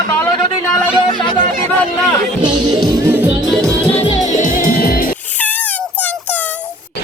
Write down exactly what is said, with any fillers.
ভালো যদি না লাগে টাকা দিবেন না।